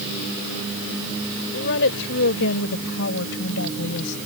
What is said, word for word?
Run it through again with the power turned up, please.